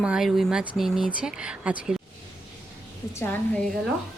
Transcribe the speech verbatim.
মায়ের রুই মাছ নিয়ে নিয়েছে আজকে। চান হয়ে গেল,